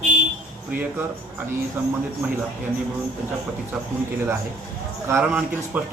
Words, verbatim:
प्रियकर आणि संबंधित महिला यांनी मिळून त्यांच्या पतीचा खून केलेला आहे. कारण आणखी स्पष्ट